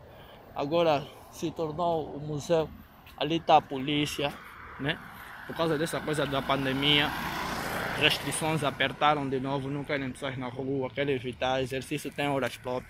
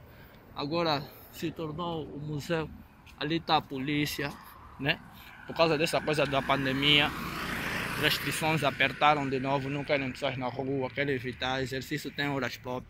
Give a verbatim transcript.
agora se tornou o museu. Ali está a polícia, né? Por causa dessa coisa da pandemia, restrições apertaram de novo, não querem pessoas na rua, querem evitar. Exercício tem horas próprias.